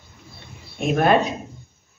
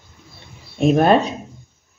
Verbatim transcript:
এবার